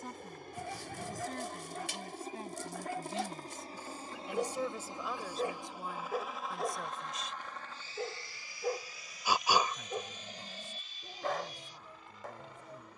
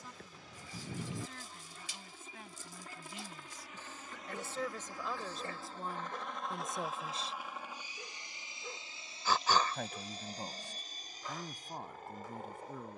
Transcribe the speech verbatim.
And the service of others makes one unselfish. Title you can boast. Very far from greatest girl.